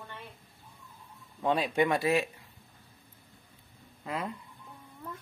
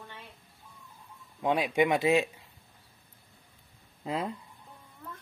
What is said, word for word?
Mau naik. Mau naik B, Adik? Hah?